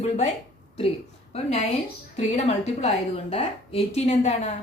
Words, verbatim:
by three. അപ്പോൾ nine three യുടെ multiple ആയതുകൊണ്ട് eighteen എന്താണ്?